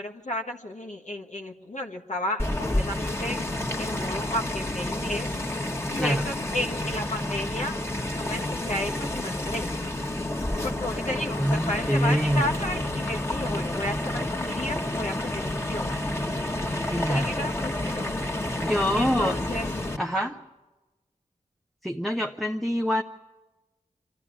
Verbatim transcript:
escuchar las canciones en, en, en español, yo estaba completamente en modo aprender inglés. Y eso en, en la pandemia, bueno, se ha hecho sin inglés. Porque lo que te digo, las padres se van de casa y me digo, bueno, voy a hacer estos días, voy a aprender el idioma. Yo, Entonces, ajá, sí, no, yo aprendí igual